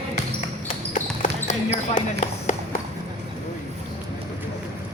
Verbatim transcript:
And your finalists.